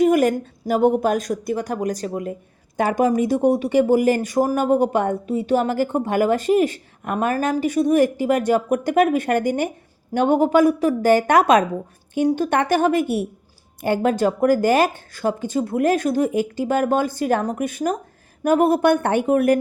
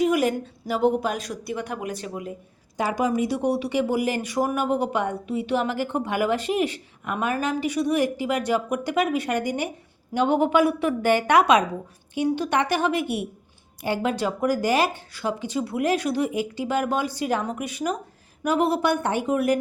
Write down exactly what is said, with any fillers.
হলেন নবগোপাল সত্যি কথা বলেছে বলে। তারপর মৃদু কৌতুকে বললেন, শোন নবগোপাল, তুই তো আমাকে খুব ভালোবাসিস, আমার নামটি শুধু একটিবার জপ করতে পারবি সারাদিনে? নবগোপাল উত্তর দেয়, তা পারবো, কিন্তু তাতে হবে কি? একবার জপ করে দেখ, সব কিছু ভুলে শুধু একটিবার বল শ্রী রামকৃষ্ণ। নবগোপাল তাই করলেন।